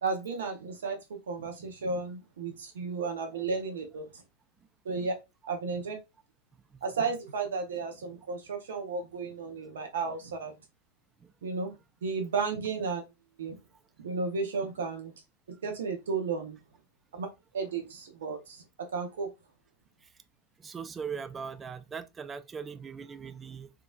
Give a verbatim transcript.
It has been an insightful conversation with you, and I've been learning a lot. So yeah, I've been enjoying. Aside the fact that there are some construction work going on in my house, and you know the banging and the renovation can it's getting a toll on my headaches, but I can cope. So sorry about that. That can actually be really, really